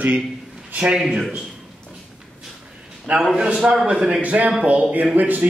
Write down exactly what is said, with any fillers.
changes. Now we're going to start with an example in which the